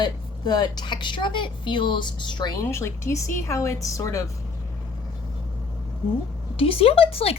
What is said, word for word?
But the texture of it feels strange. Like, do you see how it's sort of... Do you see how it's like